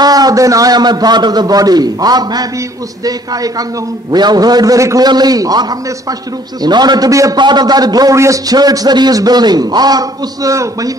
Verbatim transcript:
Ah, then I am a part of the body. और मैं भी उस देह का एक अंग हूँ. We have heard very clearly. और हमने स्पष्ट रूप से सुना. In order to be a part of that glorious church that he is building. और उस महिमा